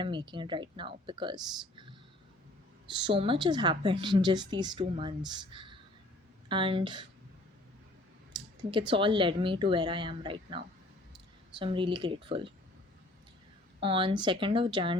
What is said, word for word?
I'm making it right now, because so much has happened in just these two months. And I think it's all led me to where I am right now. So I'm really grateful. On second of January